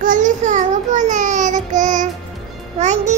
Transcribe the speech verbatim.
Kalau sama pun nak ke mandi.